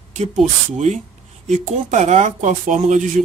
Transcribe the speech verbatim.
que possuem e comparar com a fórmula de juros